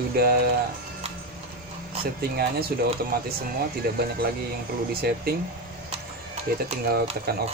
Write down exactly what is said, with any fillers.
Sudah settingannya sudah otomatis semua, tidak banyak lagi yang perlu disetting. Kita tinggal tekan OK.